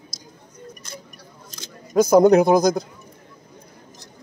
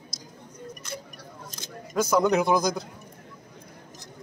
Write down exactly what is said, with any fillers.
बस सामने देखो थोड़ा सा इधर।